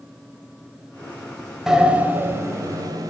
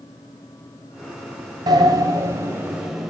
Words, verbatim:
(no speech)